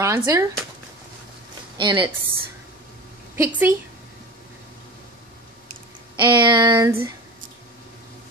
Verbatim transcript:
bronzer, and it's Pixie. And